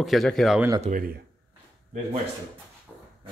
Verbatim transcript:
que haya quedado en la tubería. Les muestro.